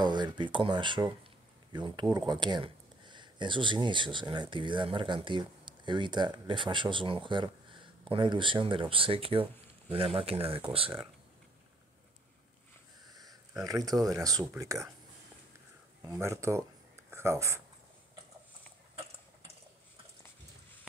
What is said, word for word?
del Pilcomayo y un turco a quien, en sus inicios en la actividad mercantil, Evita le falló a su mujer con la ilusión del obsequio de una máquina de coser. El rito de la súplica. Humberto Hauff.